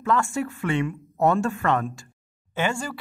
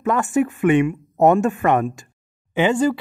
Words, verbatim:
plastic film on the front. As you